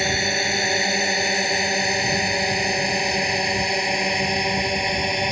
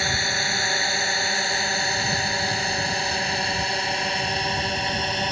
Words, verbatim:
(no speech)